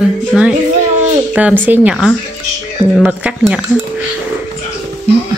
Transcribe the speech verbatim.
Đấy, tôm xí nhỏ, mực cắt nhỏ.